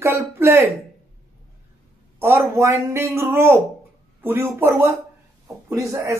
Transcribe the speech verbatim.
plane और winding रोप, पुली ऊपर हुआ, पुली से